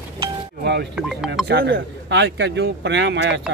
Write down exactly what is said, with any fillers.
हुआ उसके विषय में क्या करें। आज का जो परिणाम आया